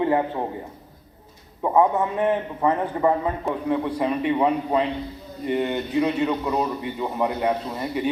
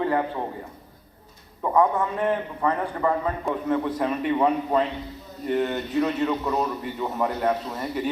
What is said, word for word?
Lapse हो गया। तो अब हमने फाइनेंस डिपार्टमेंट को उसमें कुछ seventy one point zero zero crore रुपये जो हमारे लैप्स हुए हैं कि